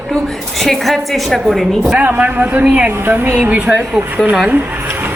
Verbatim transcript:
একটু শেখার চেষ্টা করে নিই। তারা আমার মতনই একদমই এই বিষয়ে পোক্ত নন,